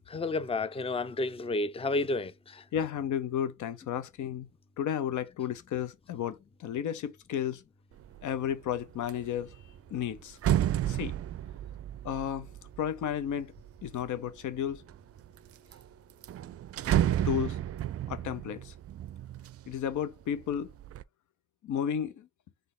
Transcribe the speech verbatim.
Welcome back. You know, I'm doing great. How are you doing? Yeah, I'm doing good. Thanks for asking. Today I would like to discuss about the leadership skills every project manager needs. See, uh, project management is not about schedules, tools, or templates. It is about people moving.